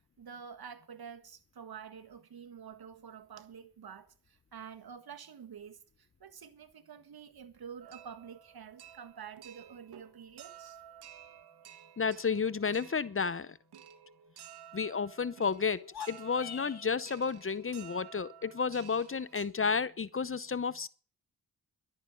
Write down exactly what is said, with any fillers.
The aqueducts provided a clean water for a public baths and a flushing waste, which significantly improved a public health compared to the earlier periods. That's a huge benefit that we often forget. It was not just about drinking water, it was about an entire ecosystem of